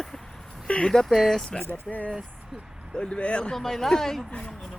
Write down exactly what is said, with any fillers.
Budapest, Budapest. All the way. For my life.